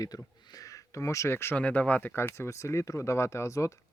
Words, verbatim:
Тому що якщо не давати кальцієву селітру, давати азот,